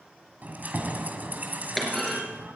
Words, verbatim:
(no speech)